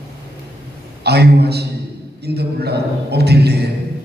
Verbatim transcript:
आयु मासी in the blood of the Lamb.